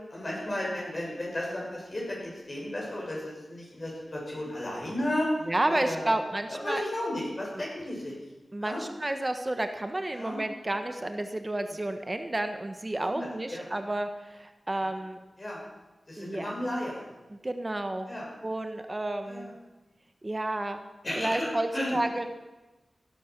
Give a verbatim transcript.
Und manchmal, wenn wenn wenn das dann passiert, dann geht's denen besser oder sie sind nicht in der Situation alleine. Ja, aber ich Äh, glaube, das weiß manchmal ich auch nicht. Was m denken die sich, ne? manchmal ist auch so, da kann man im Ja. Moment gar nichts an der Situation ändern und sie auch Ändern, ja. nicht, aber, ähm Ja, sie sind immer ja, am Leiern. genau. Ja. Und, Ja, ähm, ja. ja, vielleicht heutzutage